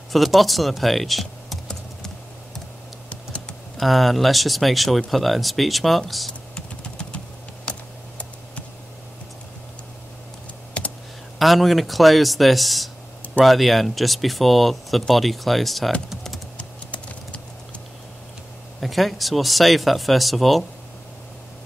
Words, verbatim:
for the bottom of the page. And let's just make sure we put that in speech marks. And we're going to close this right at the end, just before the body close tag. Okay, so we'll save that first of all.